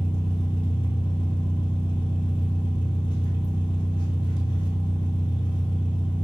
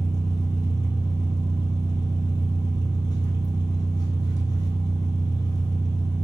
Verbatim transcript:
(no speech)